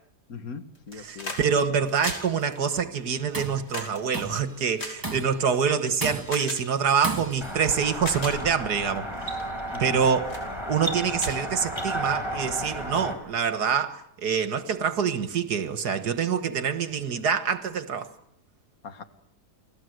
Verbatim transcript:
Ujú. Sí, así es. Pero en verdad es como una cosa que viene de nuestros abuelos, que de nuestros abuelos decían, oye, si no trabajo, mis trece hijos se mueren de hambre, digamos. Pero uno tiene que salir de ese estigma y decir, no, la verdad, eh, no es que el trabajo dignifique, o sea, yo tengo que tener mi dignidad antes del trabajo. Ajá.